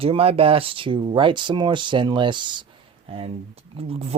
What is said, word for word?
do my best to write some more Sinless and